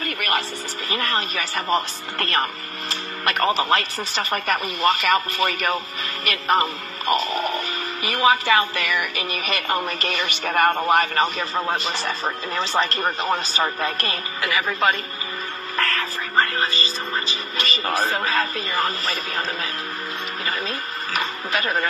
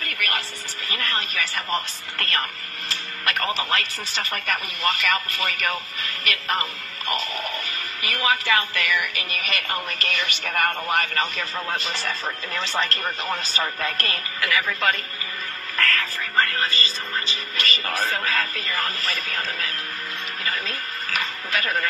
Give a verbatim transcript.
What do you realize this is? You know how you guys have all this, the um, like all the lights and stuff like that when you walk out before you go. It um, oh, you walked out there and you hit only Gators get out alive, and I'll give relentless effort. And it was like you were going to start that game, and everybody, everybody loves you so much. You should be so happy you're on the way to be on the Met. You know what I mean? Better than.